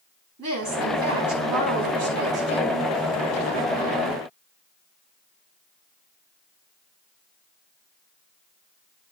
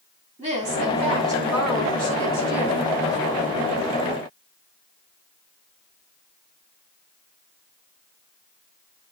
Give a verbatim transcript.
This, in fact, borrowers should